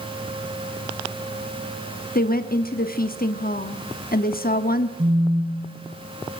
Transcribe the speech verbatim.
They went into the feasting hall, and they saw one